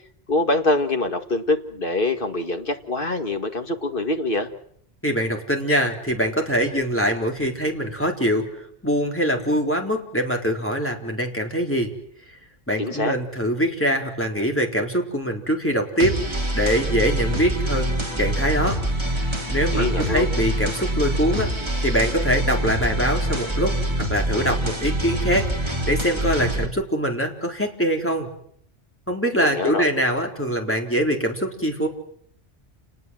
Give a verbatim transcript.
của bản thân khi mà đọc tin tức để không bị dẫn dắt quá nhiều bởi cảm xúc của người viết bây giờ? Khi bạn đọc tin nha, thì bạn có thể dừng lại mỗi khi thấy mình khó chịu, buồn hay là vui quá mức để mà tự hỏi là mình đang cảm thấy gì. Bạn Chính cũng xác, nên thử viết ra hoặc là nghĩ về cảm xúc của mình trước khi đọc tiếp để dễ nhận biết hơn trạng thái đó. Nếu mà ghi cứ nhận thấy luôn. bị cảm xúc lôi cuốn á, thì bạn có thể đọc lại bài báo sau một lúc hoặc là thử đọc một ý kiến khác để xem coi là cảm xúc của mình á, có khác đi hay không. Không biết Mình là hiểu chủ rồi. đề nào á, thường làm bạn dễ bị cảm xúc chi phối.